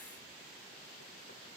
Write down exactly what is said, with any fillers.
(no speech)